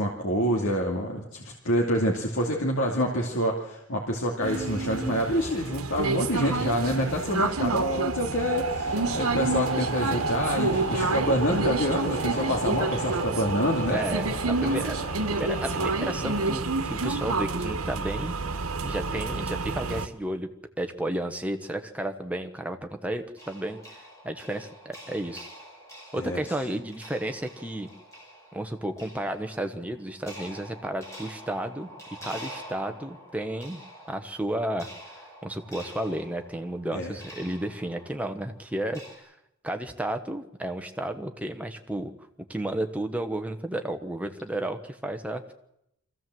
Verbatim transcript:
uma coisa, uma, tipo, por exemplo, se fosse aqui no Brasil uma pessoa, uma pessoa caísse no chão e desmaiava, ixi, juntava um monte de gente já, né? Metade se matava, não sei o que, o pessoal que tenta ajudar, e fica abanando, tá vendo? A pessoa passa a mão, a pessoa fica abanando, né? A primeira, a primeira, a primeira interação que o pessoal vê que o não tá bem, já tem, já fica alguém assim de olho, é tipo, olhando assim, será que esse cara tá bem? O cara vai perguntar, ei, tu tá bem? A diferença é, é isso. Outra é. questão de diferença é que, vamos supor, comparado nos Estados Unidos, os Estados Unidos é separado por estado e cada estado tem a sua, vamos supor, a sua lei, né? Tem mudanças, é. ele define. Aqui não, né? Aqui é, cada estado é um estado, ok, mas tipo, o que manda tudo é o governo federal. O governo federal que faz a,